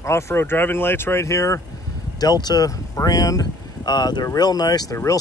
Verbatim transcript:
off-road driving lights right here, Delta brand. Uh, they're real nice. They're real